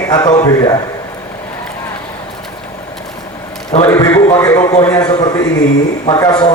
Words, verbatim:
atau beda? Kalau ibu-ibu pakai rokoknya seperti ini, maka